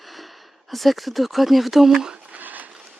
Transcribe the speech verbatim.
A jak to dokładnie w domu